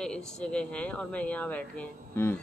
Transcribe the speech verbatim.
इस जगह हैं और मैं यहाँ बैठे हैं।